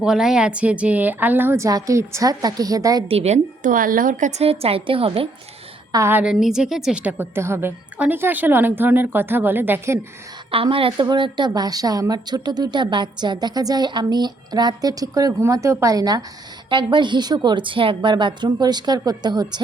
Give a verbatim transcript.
বলাই আছে যে আল্লাহ যাকে ইচ্ছা তাকে হেদায়েত দিবেন, তো আল্লাহর কাছে চাইতে হবে আর নিজেকে চেষ্টা করতে হবে। অনেকে আসলে অনেক ধরনের কথা বলে। দেখেন, আমার এত বড় একটা বাসা, আমার ছোট্ট দুইটা বাচ্চা, দেখা যায় আমি রাতে ঠিক করে ঘুমাতেও পারি না, একবার হিসু করছে, একবার বাথরুম পরিষ্কার করতে হচ্ছে।